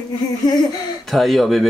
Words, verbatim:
Tá aí, ó, bebê.